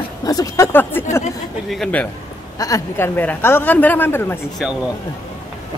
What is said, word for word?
Masuknya lewat situ. Di Canberra? Ah, di Canberra. Kalau ke Canberra mampir Mas. Insya Allah.